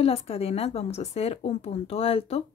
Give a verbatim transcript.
En las cadenas vamos a hacer un punto alto,